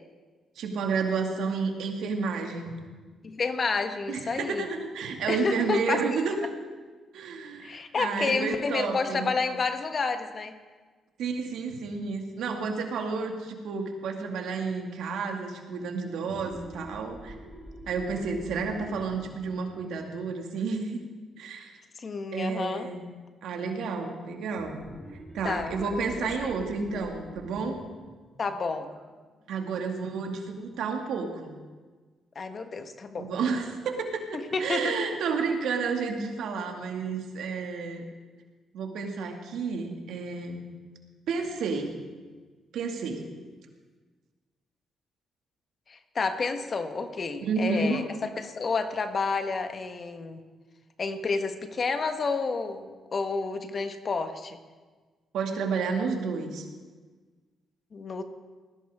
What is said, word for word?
Tipo a graduação em enfermagem. Enfermagem, isso aí. É o enfermeiro. É, Ai, porque o foi enfermeiro top. pode trabalhar em vários lugares, né? Sim, sim, sim, isso. Não, quando você falou, tipo, que pode trabalhar em casa, tipo, cuidando de idosos e tal. Aí eu pensei, será que ela tá falando, tipo, de uma cuidadora, assim? Sim, aham. É... Ah, legal, legal. Tá, eu Tá, vou pensar em outra, então, tá bom? tá bom. Agora eu vou dificultar um pouco. Ai, meu Deus, tá bom. Bom, tô brincando, é o jeito de falar, mas é, vou pensar aqui. é, Pensei, pensei. Tá, pensou, ok. É, Uhum. essa pessoa trabalha em, em empresas pequenas ou, ou de grande porte? Pode trabalhar nos dois. No